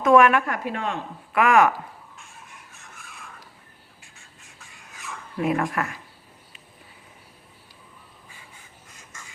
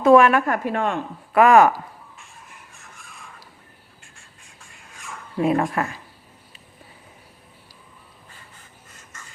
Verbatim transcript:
ตัวนะคะพี่น้องก็นี่แล้วค่ะ